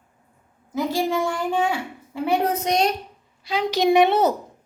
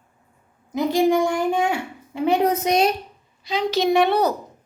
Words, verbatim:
นายกินอะไรนะนายแม่ดูสิห้ามกินนะลูก